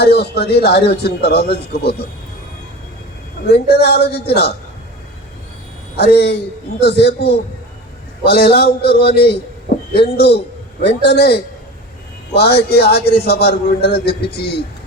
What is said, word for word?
Lorry వస్తుంది, lorry వచ్చిన తర్వాత తీసుకుపోతారు. వెంటనే ఆలోచించిన, అరే ఇంతసేపు వాళ్ళు ఎలా ఉంటారు అని రెండు వెంటనే వారికి ఆఖరి సభకు వెంటనే తెప్పించి